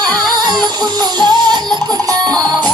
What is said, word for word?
అనుకున్నా